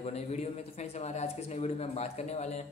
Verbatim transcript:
नई वीडियो में। तो फ्रेंड्स हमारे आज के इस नई वीडियो में हम बात करने वाले हैं